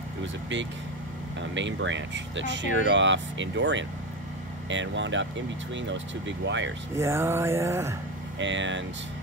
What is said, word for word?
It was a big uh, main branch that okay. sheared off in Dorian and wound up in between those two big wires. Yeah, yeah. And